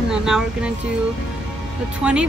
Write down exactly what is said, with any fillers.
And then now we're gonna do the twenty